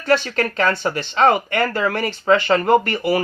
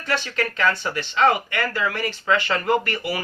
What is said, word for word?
class, you can cancel this out and the remaining expression will be only